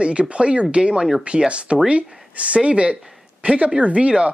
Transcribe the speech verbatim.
that you can play your game on your P S three, save it, pick up your Vita,